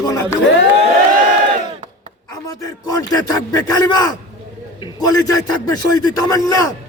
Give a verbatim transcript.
আমাদের কণ্ঠে থাকবে কালিমা, কলিজায় থাকবে শহীদি তামান্না।